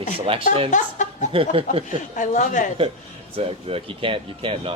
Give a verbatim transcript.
selections. I love it. It's a, like you can't you can't not